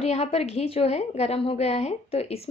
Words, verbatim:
यहाँ पर घी जो है गरम हो गया है, तो इसमें